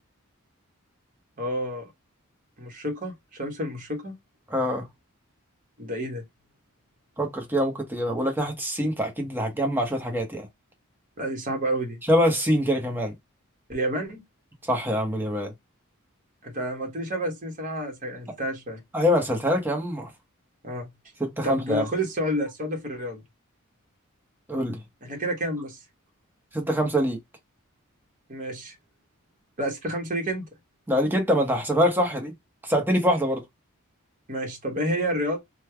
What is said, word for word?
اه، مشرقة، شمس المشرقة. اه. ده ايه ده؟ فكر فيها ممكن تجيبها، بقول لك ناحية الصين فأكيد هتجمع شوية حاجات يعني. لا دي صعبة أوي دي. شبه الصين كده كمان. اليابان. صح يا عم، اليابان. انت لما قلت لي شبه الصين صراحة سألتها شوية. أيوة أنا سألتها لك يا عم. اه. ستة خمسة طب يعني. خد السؤال ده، السؤال ده في الرياضة. قول لي. احنا كده كام بس؟ ستة خمسة ليك. ماشي. لا ستة خمسة ليك انت. لا ليك أنت، ما أنت هحسبها لك صح دي. ساعدتني في واحدة برضه. ماشي، طب ايه هي الرياضة